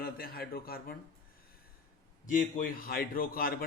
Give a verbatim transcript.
बनाते हैं हाइड्रोकार्बन। ये कोई हाइड्रोकार्बन